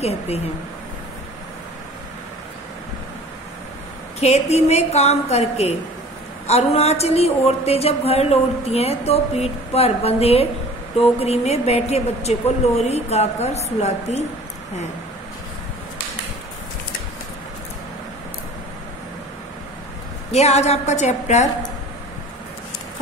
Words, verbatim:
कहते हैं। खेती में काम करके अरुणाचली औरतें जब घर लौटती हैं तो पीठ पर बंधे टोकरी में बैठे बच्चे को लोरी गाकर सुलाती हैं। ये आज आपका चैप्टर